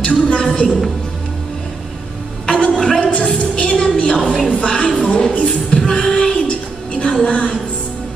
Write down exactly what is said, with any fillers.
do nothing. And the greatest enemy of revival is pride in our lives.